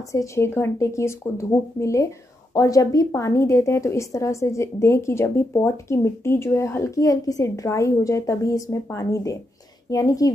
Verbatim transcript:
से छः घंटे की इसको धूप मिले। और जब भी पानी देते हैं तो इस तरह से दें कि जब भी पॉट की मिट्टी जो है हल्की हल्की से ड्राई हो जाए तभी इसमें पानी दें, यानी कि